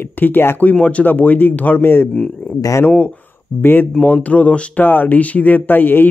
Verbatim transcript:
ঠিক একই মর্যাদা বৈদিক ধর্মে ধ্যান, বেদ, মন্ত্র, দ্রষ্টা, ঋষিদের। তাই এই